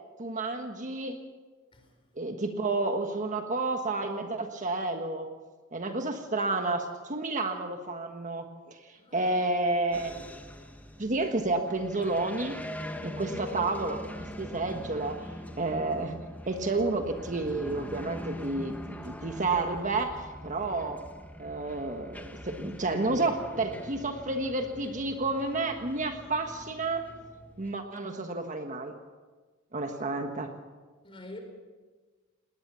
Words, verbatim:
tu mangi eh, tipo su una cosa in mezzo al cielo, è una cosa strana, su Milano lo fanno. Eh, praticamente sei a penzoloni in questa tavola, con queste seggiole, eh, e c'è uno che ti ovviamente ti, ti- ti serve, però eh, se- cioè, non lo so, per chi soffre di vertigini come me mi affascina, ma non so se lo farei mai, onestamente. Ah, io-